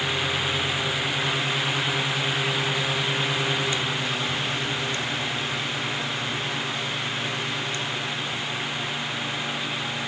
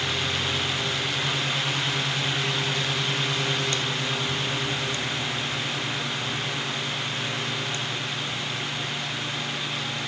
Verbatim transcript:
(no speech)